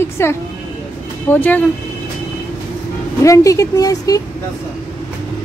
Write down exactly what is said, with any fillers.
ठीक है, हो जाएगा। गारंटी कितनी है इसकी? दस साल।